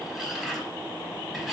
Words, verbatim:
(no speech)